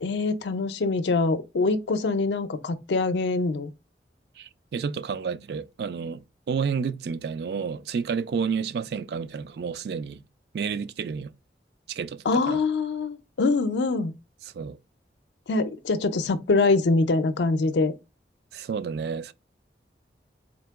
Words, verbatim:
えー、楽しみ。じゃあ、おいっ子さんになんか買ってあげんの？で、ちょっと考えてる。あの、応援グッズみたいのを追加で購入しませんかみたいなのがもうすでにメールで来てるんよ。チケット取っあたから。あ、うんうん。そう。で、じゃあちょっとサプライズみたいな感じで。そうだね。